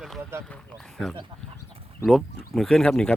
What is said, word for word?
ลบมือขึ้นครับนี่ครับ